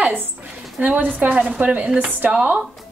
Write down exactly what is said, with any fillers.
Yes. And then we'll just go ahead and put them in the stall.